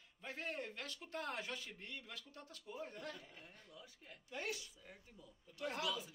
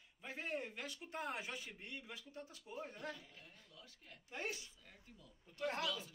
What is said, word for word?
Vai ver, vai escutar Josh Bieber, vai escutar outras coisas, né? É, lógico que é. Não é isso? Certo, irmão. Eu tô errado.